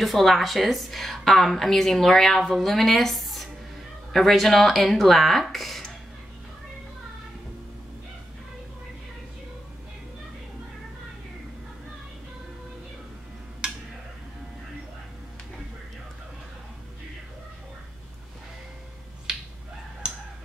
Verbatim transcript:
Beautiful lashes. Um, I'm using L'Oreal Voluminous Original in black.